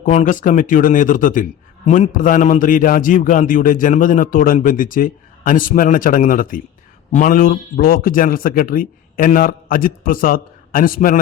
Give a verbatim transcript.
കോൺഗ്രസ് കമ്മിറ്റിയുടെ നേതൃത്വത്തിൽ മുൻ പ്രധാനമന്ത്രി രാജീവ് ഗാന്ധിയുടെ ജന്മദിനത്തോടനുബന്ധിച്ച് അനുസ്മരണ ചടങ്ങ് നടത്തി. Manalur block general secretary N R Ajith Prasad അനുസ്മരണ